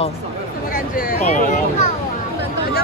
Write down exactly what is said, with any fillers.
什么感觉？爆娃娃。